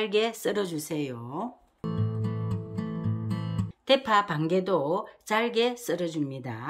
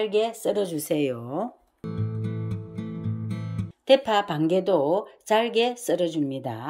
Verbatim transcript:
잘게 썰어주세요. 대파 반개도 잘게 썰어줍니다.